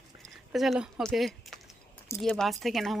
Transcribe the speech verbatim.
তো চলো ওকে গিয়ে বাস থেকে নাম